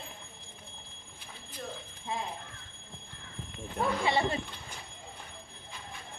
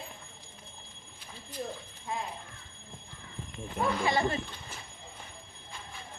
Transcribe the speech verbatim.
হ্যাঁ